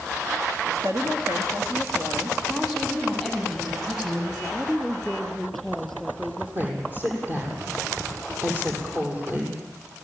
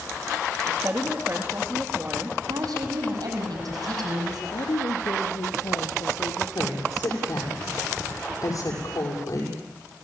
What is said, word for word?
Study the first lesson requires consciously and everything to study and build recall for safe performance. Sit down. I said coldly.